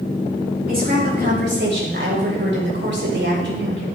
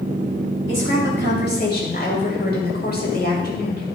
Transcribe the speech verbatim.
A scrap of conversation I overheard in the course of the afternoon